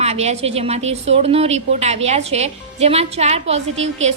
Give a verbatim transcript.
આવ્યા છે, જેમાંથી સોળનો રિપોર્ટ આવ્યા છે, જેમાં ચાર પોઝિટિવ કેસ